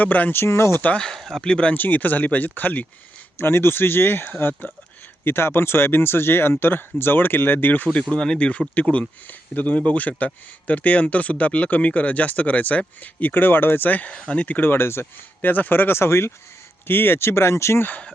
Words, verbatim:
Branching न होता आपली ब्रांचिंग इथं झाली पाहिजेत खाली. आणि दुसरी जे इथं आपण सोयाबीनचं जे अंतर जवळ केलेलं आहे दीड फूट इकडून आणि दीड फूट तिकडून इथं तुम्ही बघू शकता, तर ते अंतरसुद्धा आपल्याला कमी करा जास्त करायचं आहे. इकडे वाढवायचं आहे आणि तिकडे वाढवायचं आहे. त्याचा फरक असा होईल की याची ब्रांचिंग